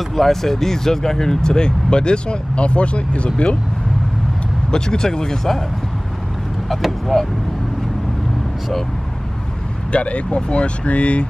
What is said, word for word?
Like I said, these just got here today. But this one, unfortunately, is a build. But you can take a look inside. I think it's locked. So, got an eight point four inch screen.